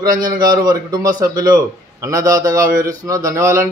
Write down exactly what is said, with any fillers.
రంజన్ గారు వారి కుటుంబ సభ్యులు అన్నదాతగా వివరిస్తున్నారు. ధన్యవాదాలు.